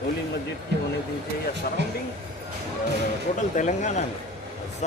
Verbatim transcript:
होली मस्जिद की होने दीजिए या सराउंडिंग टोटल तेलंगाना में